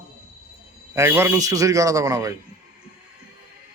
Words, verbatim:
একবার লুচকুচুরি করা যাবে না ভাই।